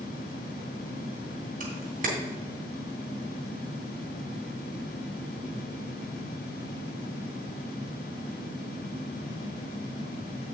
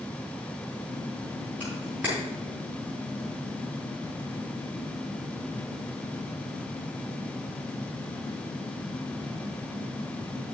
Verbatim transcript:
(no speech)